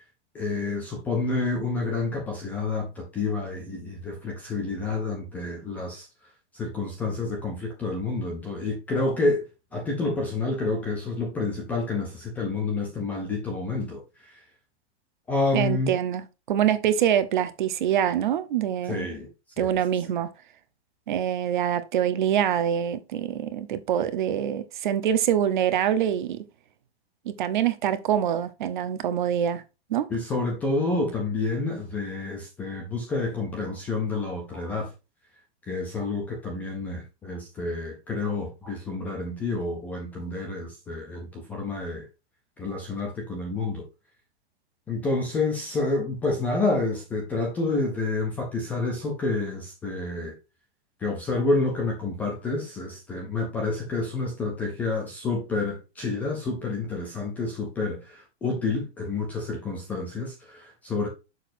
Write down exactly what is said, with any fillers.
eh, supone una gran capacidad adaptativa y, y de flexibilidad ante las circunstancias de conflicto del mundo. Entonces, y creo que, a título personal, creo que eso es lo principal que necesita el mundo en este maldito momento. Am, Entiendo. Como una especie de plasticidad, ¿no? De, sí, de sí, uno sí, sí. mismo, eh, de adaptabilidad, de, de, de po- de sentirse vulnerable y, y también estar cómodo en la incomodidad, ¿no? Y sobre todo también de este, búsqueda de comprensión de la otredad, que es algo que también eh, este, creo vislumbrar en ti o, o entender este, en tu forma de relacionarte con el mundo. Entonces, eh, pues nada, este, trato de, de enfatizar eso que, este, que observo en lo que me compartes. Este, me parece que es una estrategia súper chida, súper interesante, súper útil en muchas circunstancias, sobre